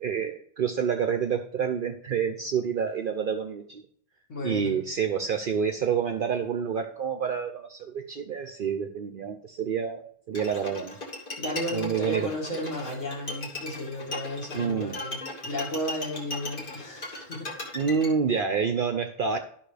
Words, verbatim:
eh, cruzar la carretera austral entre el sur y la, y la Patagonia de Chile. Y Bueno, sí, pues, o sea, si pudiese recomendar algún lugar como para conocer de Chile, sí, definitivamente sería, sería la Patagonia. ya a mí me Muy, muy gustaría bonito. conocer Magallanes, qué sé yo, toda esa área. Mm. La cueva de Ñuñoa. Mm, ya, ahí no, no estaba.